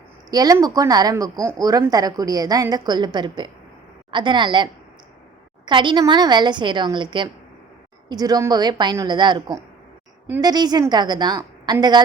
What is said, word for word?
எலும்புக்கும் நரம்புக்கும் உரம் தரக்கூடியது தான் இந்த கொள்ளுப்பருப்பு. அதனால் கடினமான வேலை செய்கிறவங்களுக்கு இது ரொம்பவே பயனுள்ளதாக இருக்கும். இந்த ரீசனுக்காக தான் அந்த கால